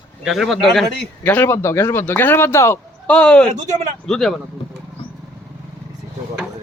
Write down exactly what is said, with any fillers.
গ্যাসের পর দাও, গ্যাসের পর দাও, গ্যাসের পর দাও, গ্যাসের পর দাও। ও দুধ হবে না, দুধ হবে না।